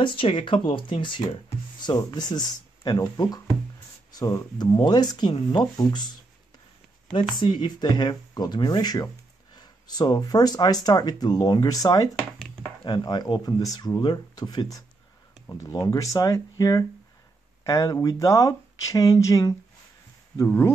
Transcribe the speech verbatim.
Let's check a couple of things here. So this is a notebook. So the Moleskine notebooks, let's see if they have Godwin ratio. So first I start with the longer side, and I open this ruler to fit on the longer side here, and without changing the ruler